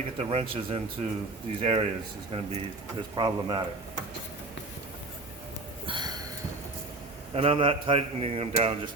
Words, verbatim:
Get the wrenches into these areas is going to be is problematic. And I'm not tightening them down, just